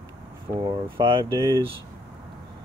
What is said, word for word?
for five days.